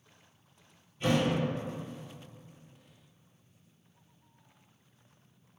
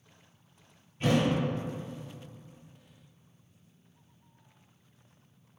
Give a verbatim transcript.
(no speech)